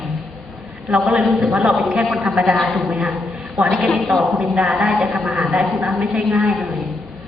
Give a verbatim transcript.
เราก็เลยรู้สึกว่าเราเป็นแค่คนธรรมดาถูกไหมคะกว่าที่จะติดต่อคุณลินดาได้จะทำอาหารได้คุณนั้นไม่ใช่ง่ายเลย